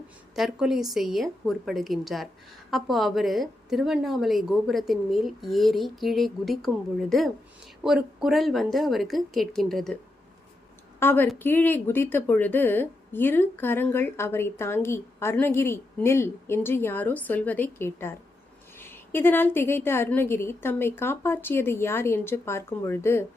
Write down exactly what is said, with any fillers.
தற்கொலை செய்ய முற்படுகின்றார். அப்போ அவர் திருவண்ணாமலை கோபுரத்தின் மேல் ஏறி கீழே குதிக்கும் பொழுது ஒரு குரல் வந்து அவருக்கு கேட்கின்றது. அவர் கீழே குதித்த பொழுது இரு கரங்கள் அவரை தாங்கி அருணகிரி நில் என்று யாரோ சொல்வதை கேட்டார். இதனால் திகைத்த அருணகிரி தம்மை காப்பாற்றியது யார் என்று பார்க்கும் பொழுது